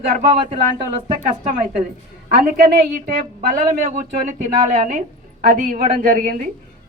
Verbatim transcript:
గర్భవతి లాంటి వాళ్ళు వస్తే కష్టం అవుతుంది, అందుకనే ఈ టే బల్లల మీద కూర్చొని తినాలి అని అది ఇవ్వడం జరిగింది.